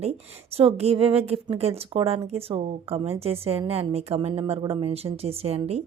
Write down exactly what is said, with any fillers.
So give away గిఫ్ట్ని గెలుచుకోవడానికి so comment చేసేయండి and me comment number కూడా mention చేసేయండి.